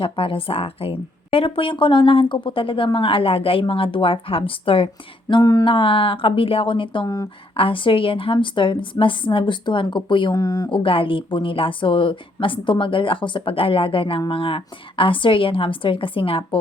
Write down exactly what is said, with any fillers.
siya para sa akin. Pero po yung kaunahan ko po talaga mga alaga ay mga dwarf hamster. Nung nakabili ako nitong uh, Syrian hamster, mas nagustuhan ko po yung ugali po nila. So, mas tumagal ako sa pag-alaga ng mga uh, Syrian hamster kasi nga po,